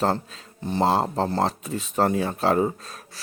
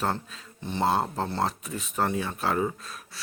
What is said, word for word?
স্থান মা বা মাতৃস্থানীয় কারোর